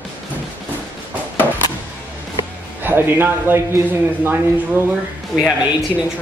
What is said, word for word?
I do not like using this nine inch ruler. We have an eighteen inch